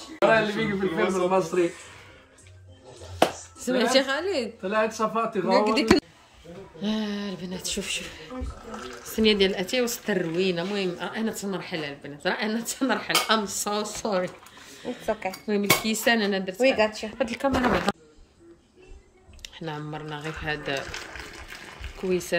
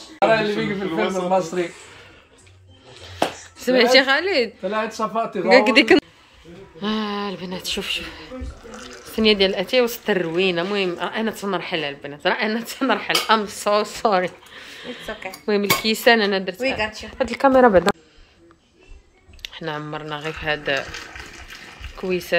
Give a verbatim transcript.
اللي بيجي في الفيلم المصري. سمعت يا خالد؟ طلعت صفاتي اه البنات شوف شوف الصينيه ديال الاتاي وسط الروينه. المهم راه انا تنرحل البنات، راه انا تنرحل ام سو سوري. المهم الكيسان انا درت هاد الكاميرا بعدا حنا عمرنا غير في هاد كويسه